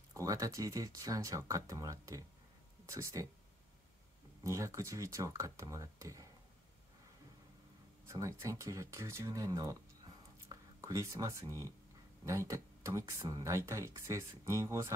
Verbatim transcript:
小型地で機関車を買ってもらって、そしてにひゃくじゅういちを買ってもらって、そのせんきゅうひゃくきゅうじゅうねんのクリスマスに成田トミックスの成田エクセスにひゃくごじゅうさん